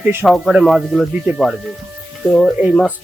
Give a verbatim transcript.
সহকারে মাছগুলো দিতে পারবে। তো এই মাছ